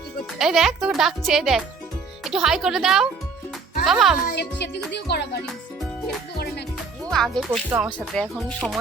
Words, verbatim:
এই দেখ তোকে ডাকছে, এই দেখ একটু হাই করে দাও বাবা। ও আগে করতো আমার সাথে, এখন সময়